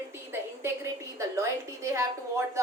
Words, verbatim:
the integrity, the loyalty they have toward the